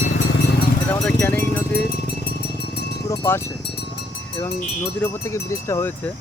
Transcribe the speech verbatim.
এটা আমাদের ক্যানিং নদীর পুরো পাশে এবং নদীর ওপর থেকে ব্রিজটা হয়েছে।